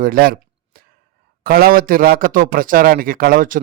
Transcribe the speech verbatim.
వెళ్ళారు. కళావతి రాకతో ప్రచారానికి కళ వచ్చింది.